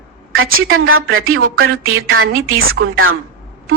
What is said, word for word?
ఖచ్చితంగా ప్రతి ఒక్కరూ తీర్థాన్ని తీసుకుంటాం.